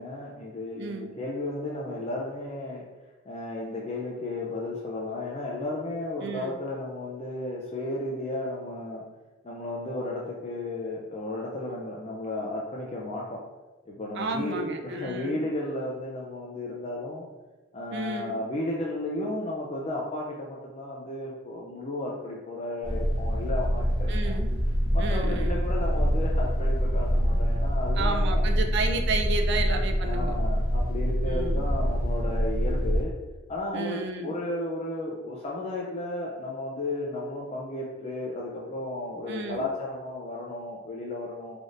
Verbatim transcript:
அ இது இந்த ம். கேள்வி வந்து நம்ம எல்லாருமே அ இந்த கேள்விக்கு பதில் சொல்லலாம். ஏன்னா எல்லாருமே ஒரு ம். காலத்துல நம்ம வந்து சுயரீதியா நம்ம நம்மள வந்து ஒரு இடத்துக்கு ஒரு இடத்துல நம்மள நம்மள அர்ப்பணிக்க மாட்டோம். இப்போ நம்ம வீடு ஆமாங்க. ம். வீடுகள்ல வந்து நம்ம வந்து இருந்தாலும், ஆ ம். வீடுகள்லயும் நமக்கு வந்து அப்பா கிட்ட மட்டும் தான் வந்து ஃபு முழு அர்ப்பணிப்போட இருப்போம். இல்ல அம்மா கிட்ட இருப்போம். ம். ம், மத்தவங்க கிட்ட ம். கூட நம்ம வந்து அர்ப்பணிப்ப காட்ட மாட்டோம். ஏன்னா அதுதான் ஆமா. கொஞ்சம் தயங்கி தயங்கி தான் எல்லாமே ஆ பண்ணுவோம். அப்படி இருக்கிறது ம். தான் நம்மளோட இயல்பு. ஆனா ஒரு ம், ம். ஒரு ஒரு சமுதாயத்துல நம்ம வந்து நம்மளும் பங்கேற்று, அதுக்கப்புறம் ஒரு ம். கலாச்சாரமா வரணும், வெளில வரணும்.